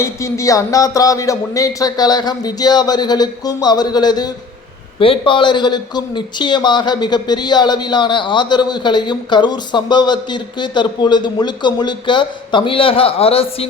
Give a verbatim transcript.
அனைத்திந்திய அண்ணா திராவிட முன்னேற்ற கழகம் விஜய் அவர்களுக்கும் அவர்களது வேட்பாளர்களுக்கும் நிச்சயமாக மிகப்பெரிய அளவிலான ஆதரவுகளையும் கரூர் சம்பவத்திற்கு தற்பொழுது முழுக்க முழுக்க தமிழக அரசின்